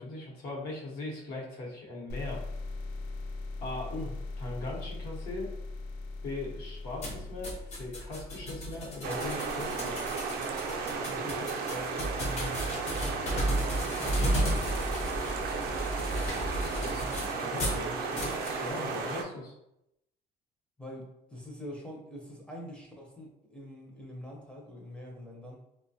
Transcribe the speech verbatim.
Für dich, und zwar, welcher See ist gleichzeitig ein Meer? A. Uh. Tanganjika-See, B. Schwarzes Meer, C. Kaspisches Meer oder D. Weil das ist ja schon, es ist eingeschlossen in, in dem Land halt oder in mehreren Ländern.